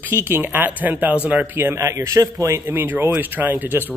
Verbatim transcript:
peaking at ten thousand R P M at your shift point, it means you're always trying to just